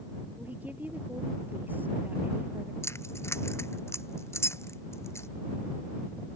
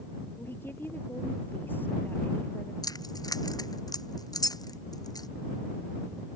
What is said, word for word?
Will he give you the golden fleece without any further consequence?